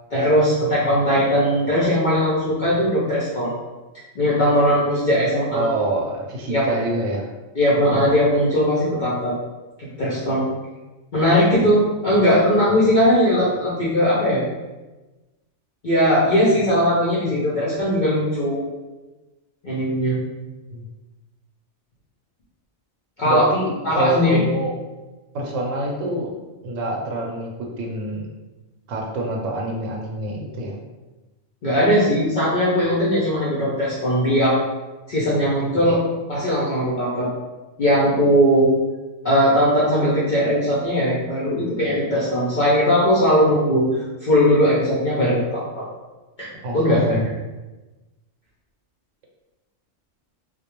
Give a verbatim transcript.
Terus Attack on Titan. Terus yang paling aku suka tuh Doctor Stone. Ini tontonanku sejak S M A. Oh, Tiap Jessica juga ya. tiap eh, tiap muncul pasti ku tonton. Doctor Stone. Menarik gitu. Enggak tentang fisikanya ya, le- lebih ke apa ya? Ya, iya sih salah satunya di situ. Terus kan juga lucu animenya. Kalau Berarti kakak kalau sendiri, kamu personal itu nggak terlalu ngikutin kartun atau anime-anime gitu ya? nggak ada sih. Satu yang aku ikutin ya cuma itu Doctor Stone. Tiap seasonnya muncul pasti langsung aku tonton. Yang ku eh, tonton sambil kejar episodenya ya baru itu kayak Doctor Stone. Selain itu aku selalu nunggu full dulu episodenya baru ku tonton. Udah, nggak Oh, ada.